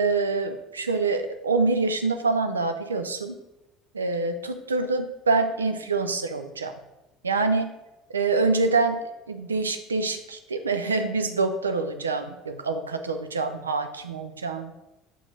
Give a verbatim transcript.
Ee, şöyle on bir yaşında falan daha biliyorsun e, tutturdu, ben influencer olacağım. Yani e, önceden değişik değişik değil mi? Biz doktor olacağım, yok avukat olacağım, hakim olacağım,